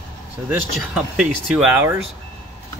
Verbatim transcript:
So this job pays two hours.